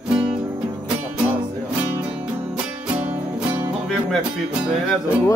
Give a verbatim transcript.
Vamos ver como é que fica isso aí, né, Zô?